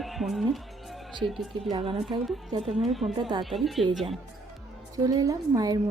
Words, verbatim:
Phone নেই, সেই ticket লাগানো থাকবে যাতে আপনারা ফোনটা তাড়াতাড়ি পেয়ে যান। চলে এলাম মায়ের